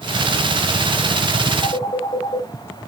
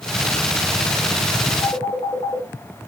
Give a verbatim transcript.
(no speech)